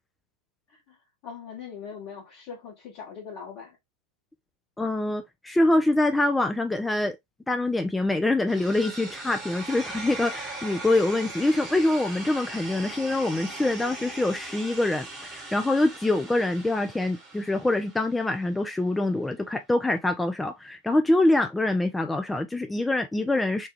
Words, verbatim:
啊，那你们有没有事后去找这个老板？嗯，事后是在他网上给他大众点评，每个人给他留了一句差评，就是他这个米锅有问题。为什么为什么我们这么肯定呢？是因为我们去的当时是有十一个人，然后有九个人第二天就是或者是当天晚上都食物中毒了，就开都开始发高烧，然后只有两个人没发高烧，就是一个人一个人是